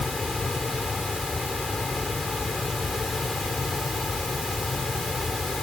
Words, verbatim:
(no speech)